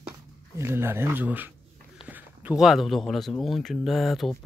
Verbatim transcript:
Elalari ham zo'r. Tug'adi, xudo xolasa, bir o'n kunda tug'ib